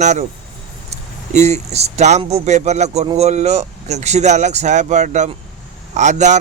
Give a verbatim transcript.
అన్నారు. ఈ స్టాంపు పేపర్ల కొనుగోలులో కక్షిదారులకు సహాయపడడం, ఆధార్